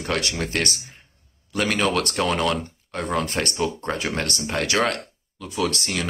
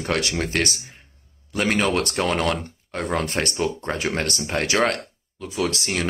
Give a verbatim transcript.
coaching with this, let me know what's going on over on Facebook Graduate Medicine page. All right, look forward to seeing you.